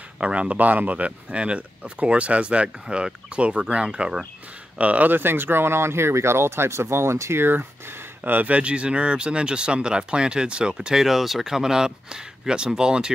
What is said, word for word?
around the bottom of it. And it, of course, has that uh, clover ground cover. Uh, other things growing on here, we got all types of volunteer uh, veggies and herbs, and then just some that I've planted. So potatoes are coming up. We've got some volunteer